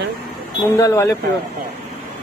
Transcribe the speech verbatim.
मुंगल वाले फ्लेवर।